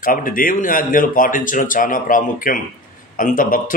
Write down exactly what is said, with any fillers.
కాబట్టి దేవుని ఆజ్ఞలు పాటించడం చాలా ప్రాముఖ్యం. అంత భక్తులు